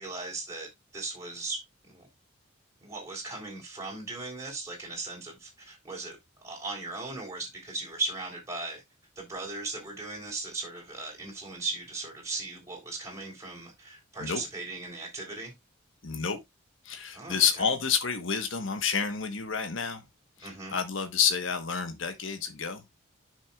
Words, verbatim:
realize that this was w what was coming from doing this? Like, in a sense of, was it o on your own, or was it because you were surrounded by the brothers that were doing this that sort of, uh, influenced you to sort of see what was coming from Nope. participating in the activity? Nope. Oh, This okay. all this great wisdom I'm sharing with you right now, Mhm. I'd love to say I learned decades ago.